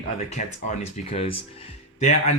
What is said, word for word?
other cats on is because they are